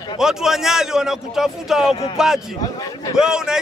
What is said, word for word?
Watu wa Nyali wanakutafuta wakupati. Wewe una